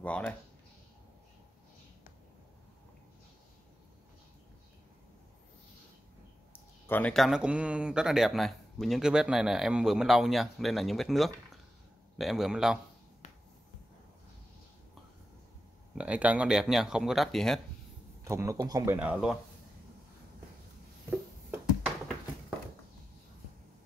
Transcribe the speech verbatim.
vỏ đây. Còn cái căn nó cũng rất là đẹp này, với những cái vết này là em vừa mới lau nha, đây là những vết nước để em vừa mới lau. Đấy, căn nó đẹp nha, không có rách gì hết, thùng nó cũng không bền ở luôn.